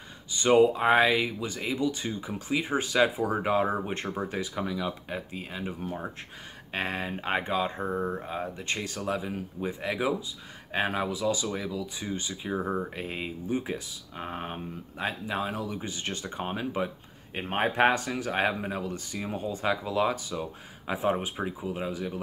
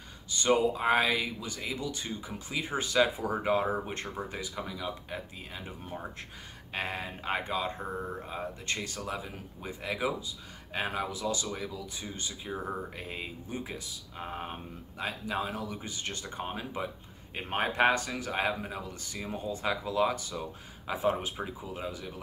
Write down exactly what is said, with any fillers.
So I was able to complete her set for her daughter, which her birthday is coming up at the end of March. And I got her uh, the Chase eleven with Eggos, and I was also able to secure her a Lucas. Um, I, now I know Lucas is just a common, but in my passings I haven't been able to see him a whole heck of a lot, so I thought it was pretty cool that I was able to